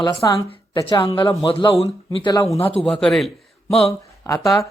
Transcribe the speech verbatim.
मला सांग, त्याच्या अंगाला मध लावून मी त्याला उन्हात उभा करेल. मग आता